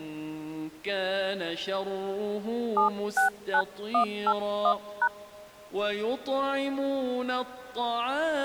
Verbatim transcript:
كان شره مستطيرا ويطعمون الطعام